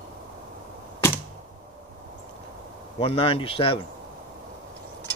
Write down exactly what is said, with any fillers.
one ninety-seven.